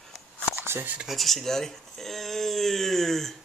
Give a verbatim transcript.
Saya sudah baca sejarah. Eh.